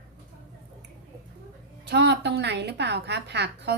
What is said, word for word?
ชอบตรงไหนหรือเปล่าคะผักเขา